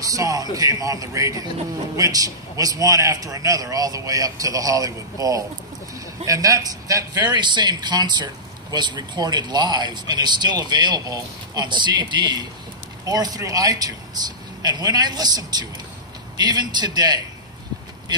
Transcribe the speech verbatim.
song came on the radio, which was one after another all the way up to the Hollywood Bowl. And that, that very same concert was recorded live and is still available on C D or through iTunes. And when I listen to it, even today,